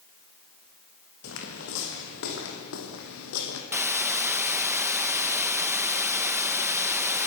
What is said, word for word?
(no speech)